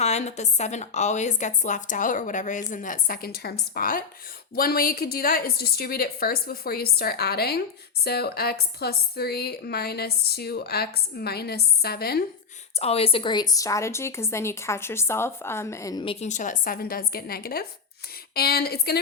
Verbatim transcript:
time that the seven always gets left out, or whatever is in that second term spot. One way you could do that is distribute it first before you start adding. So x plus three minus two x minus seven. It's always a great strategy because then you catch yourself um, and making sure that seven does get negative. And it's going to